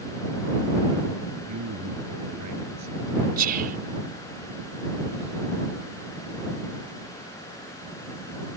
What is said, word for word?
Mm, right.